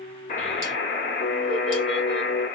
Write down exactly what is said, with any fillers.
(no speech)